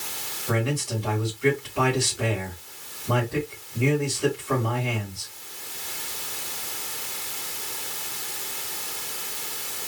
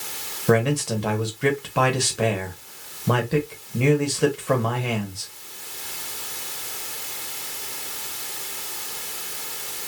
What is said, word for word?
For an instant I was gripped by despair. My pick nearly slipped from my hands.